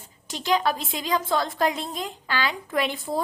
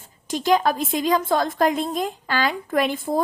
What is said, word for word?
ठीक है, अब इसे भी हम सॉल्व कर लेंगे। And twenty four